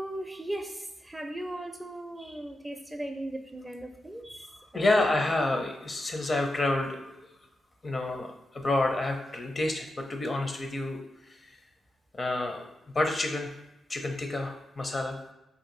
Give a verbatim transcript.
So, yes, have you also tasted any different kind of things? Yeah, I have. Since I've traveled, you know, abroad, I have t- tasted. But to be honest with you, uh, butter chicken, chicken tikka masala.